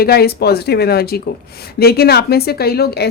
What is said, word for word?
इस positive energy को। लेकिन आप में से कई लोग